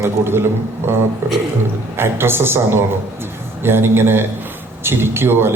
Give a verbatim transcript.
കൂടുതലും ആക്ട്രസസ് ആണെന്ന് തോന്നുന്നു ഞാനിങ്ങനെ ചിരിക്കുകയോ